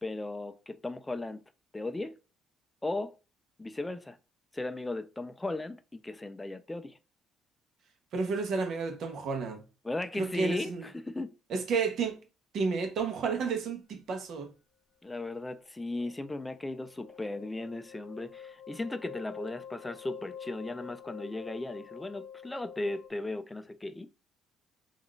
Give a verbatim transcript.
pero que Tom Holland te odie, o viceversa, ser amigo de Tom Holland y que Zendaya te odie. Prefiero ser amigo de Tom Holland. ¿Verdad que Creo sí? Que un... Es que, dime, Tom Holland es un tipazo. La verdad, sí, siempre me ha caído súper bien ese hombre. Y siento que te la podrías pasar súper chido. Ya nada más cuando llega ella dices, bueno, pues luego te, te veo, que no sé qué. ¿Y?